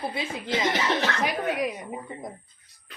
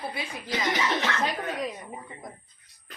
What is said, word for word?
Kopi sige ya. Saya ko bigay na. Milk ko pa.